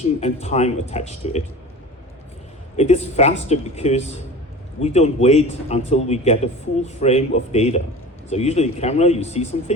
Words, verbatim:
and time attached to it. It is faster because we don't wait until we get a full frame of data. So usually in camera, you see something.